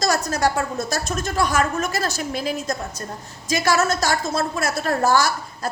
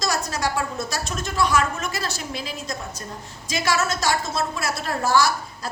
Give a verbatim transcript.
বুঝতে পারছে না ব্যাপারগুলো, তার ছোটো ছোটো হারগুলোকে না সে মেনে নিতে পারছে না, যে কারণে তার তোমার উপর এতটা রাগ,